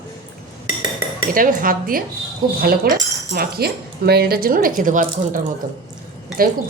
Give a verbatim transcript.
এটা আমি হাত দিয়ে খুব ভালো করে মাখিয়ে ম্যারিনেটের জন্য রেখে দেবো আধ ঘন্টার মতন। এটা আমি খুব